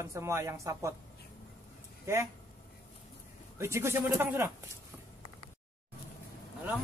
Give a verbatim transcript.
semua yang support. Oke. Okay? Eh, Cikus yang mau datang sudah.